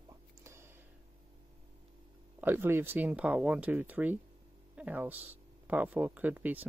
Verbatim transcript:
Hopefully you've seen part one, two, three, else part four could be some